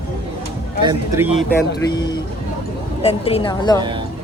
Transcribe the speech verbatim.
ten three, ten three. ten three na, hello. Yeah.